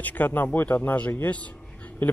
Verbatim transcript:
Одна будет, одна же есть. Или